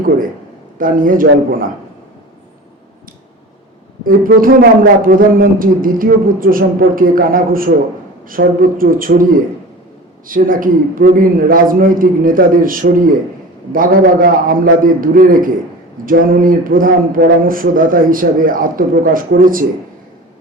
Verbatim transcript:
করে তা নিয়ে জল্পনা। এই প্রথম আমরা প্রধানমন্ত্রীর দ্বিতীয় পুত্র সম্পর্কে কানাঘুষো সর্বত্র ছড়িয়ে সে নাকি প্রবীণ রাজনৈতিক নেতাদের সরিয়ে বাঘা বাঘা আমলাদের দূরে রেখে জননীর প্রধান পরামর্শদাতা হিসাবে আত্মপ্রকাশ করেছে।